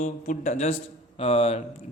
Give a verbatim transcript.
put just uh,